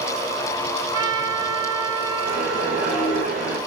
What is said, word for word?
(no speech)